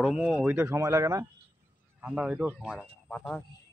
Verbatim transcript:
গরমও হইতে সময় লাগে না, ঠান্ডা হইতেও সময় লাগে না। বাতাস